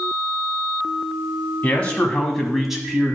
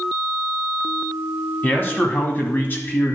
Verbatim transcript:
He asked her how he could reach Pier